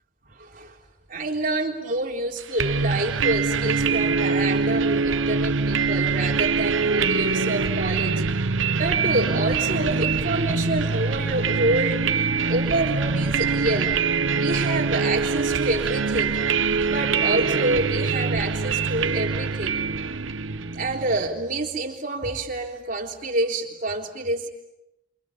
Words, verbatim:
I learned more useful life uh, skills from random internet people rather than four years of college. But uh, also, information overload, overload is real. We have access to everything, but also we have access to everything. And uh, misinformation, conspiracy, conspiracy